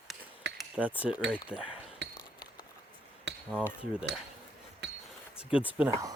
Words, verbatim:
That's it right there. All through there. It's a good spinel.